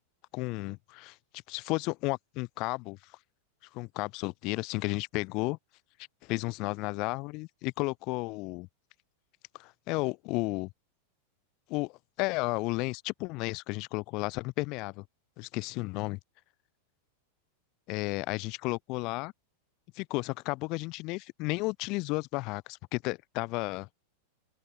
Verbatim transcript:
com, tipo, se fosse um, um cabo, acho que um cabo solteiro, assim, que a gente pegou, fez uns nós nas árvores e colocou o, é, o, o, o, é, ó, o lenço, tipo um lenço que a gente colocou lá, só que impermeável. Eu esqueci o nome. É, aí a gente colocou lá e ficou, só que acabou que a gente nem, fi- nem utilizou as barracas, porque ta- tava,